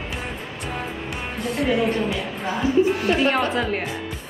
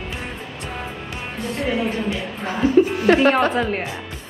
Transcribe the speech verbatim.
你的这个都正脸是吧？一定要正脸。